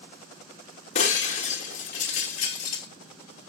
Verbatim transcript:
(no speech)